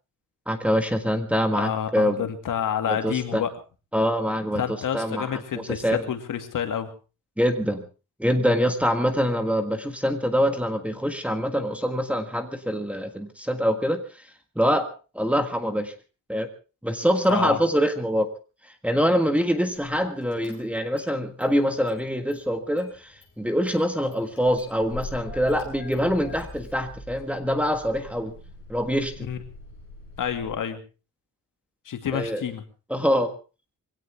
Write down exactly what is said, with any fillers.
معاك يا باشا سانتا، معاك اه ده انت على قديمه باتوستا. بقى. اه معاك سانتا يا باتوستا، اسطى جامد معاك في الدسات موسيسات. والفري ستايل قوي. جدا جدا يا اسطى. عامة انا ب- بشوف سانتا دوت لما بيخش عامة قصاد مثلا حد في ال... في الدسات او كده، اللي هو الله يرحمه يا باشا، فاهم؟ بس هو بصراحة اه. ألفاظه رخمة برضه. يعني هو لما بيجي يدس حد ما بيد... يعني مثلا ابيو مثلا لما بيجي يدسه او كده، ما بيقولش مثلا الفاظ او مثلا كده، لا بيجيبها له من تحت لتحت، فاهم؟ لا ده بقى صريح قوي، اللي هو بيشتم. مم. ايوه ايوه. شتيمه اه. شتيمه. آه.